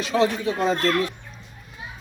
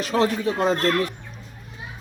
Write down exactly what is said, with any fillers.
সহযোগিতা করার জন্য